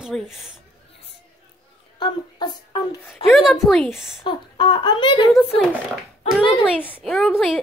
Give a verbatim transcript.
Police. Yes. Um, uh, um. You're um, the police. Uh, uh, I'm in You're it. the police. So, You're the police. You're the police.